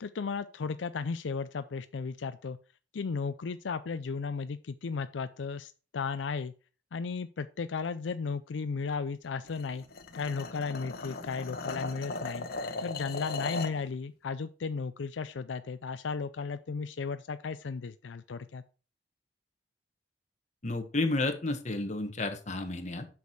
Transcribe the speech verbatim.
तर तुम्हाला थोडक्यात आणि शेवटचा प्रश्न विचारतो, की नोकरीचं आपल्या जीवनामध्ये किती महत्त्वाचं स्थान आहे? आणि प्रत्येकालाच जर नोकरी मिळावीच असं नाही. काही लोकाला मिळते, काही लोकाला मिळत नाही. तर ज्यांना नाही मिळाली, अजून ते नोकरीच्या शोधात आहेत. अशा लोकांना तुम्ही शेवटचा काय संदेश द्याल थोडक्यात? नोकरी मिळत नसेल दोन, चार, सहा महिन्यात